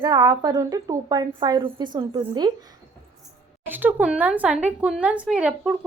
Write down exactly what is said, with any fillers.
Offer ఉంటే two point five rupees ఉంటుంది. Next కుందన్స్ అండి. కుందన్స్ మీరు ఎప్పుడు